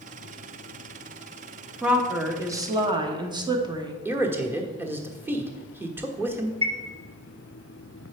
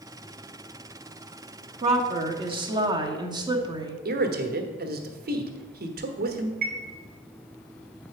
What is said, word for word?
Cropper is sly and slippery. Irritated at his defeat, he took with him